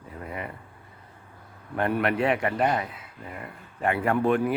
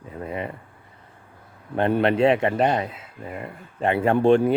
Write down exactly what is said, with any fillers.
เห็นไหมฮะมันมันแยกกันได้นะฮะอย่างทำบุญ